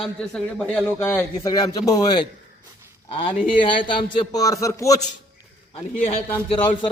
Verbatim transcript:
आमचे सगळे भैया लोक आहेत, ही सगळे आमचे भाऊ आहेत आणि ही आहेत आमचे पवार सर कोच आणि ही आहेत आमचे राहुल सर